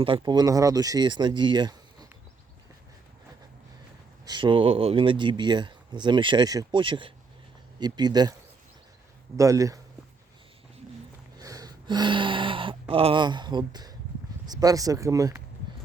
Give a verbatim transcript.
Так, по винограду ще є надія, що він одіб'є заміщаючих почек і піде далі. А от з персиками